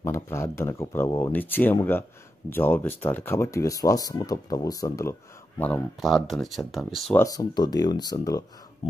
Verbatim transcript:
మన ప్రార్థనకు ప్రభువు నిశ్చయముగా జవాబిస్తాడు. కాబట్టి విశ్వాసంతో ప్రభు సందులో మనం ప్రార్థన చేద్దాం. విశ్వాసంతో దేవుని సందులో